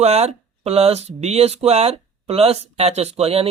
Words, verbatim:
square plus B square plus H square यानी